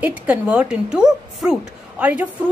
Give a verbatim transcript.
it convert into fruit. और ये जो fruit